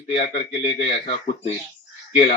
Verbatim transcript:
तैयार करके ले गए, ऐसा कुछ नहीं केला